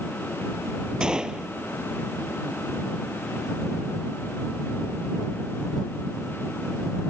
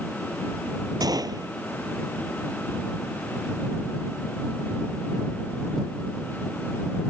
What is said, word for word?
(no speech)